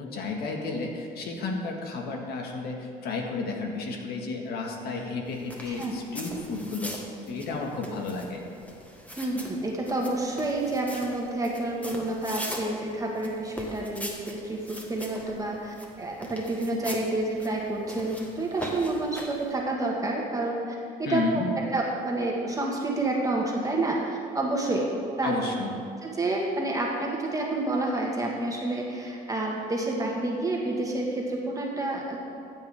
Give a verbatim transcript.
জায়গায় গেলে সেখানকার খাবারটা আসলে ট্রাই করে দেখার, বিশেষ করে এই যে রাস্তায় হেঁটে হেঁটে হ্যাঁ স্ট্রিট ফুডগুলো, এটা আমার খুব ভালো লাগে। হুম, হুম। এটা তো অবশ্যই যে আপনার মধ্যে এক ধরনের প্রবণতা আছে যে খাবারের বিষয়টা নিয়ে স্ট্রিট ফুড খেলে হয়তো বা আহ, আপনি বিভিন্ন জায়গায় গিয়ে যে ট্রাই করছেন, তো এটা আসলে মন মানসিকতা থাকা দরকার, কারণ এটা হুম, তো একটা মানে সংস্কৃতির একটা অংশ, তাই না? অবশ্যই। তারপর অবশ্যই। হচ্ছে যে মানে আপনাকে যদি এখন বলা হয় যে আপনি আসলে আহ দেশের বাইরে গিয়ে বিদেশের ক্ষেত্রে কোনো একটা